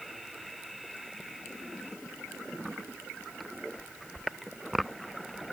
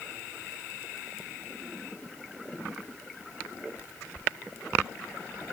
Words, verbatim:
(no speech)